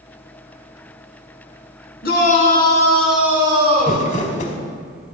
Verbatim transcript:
Goal!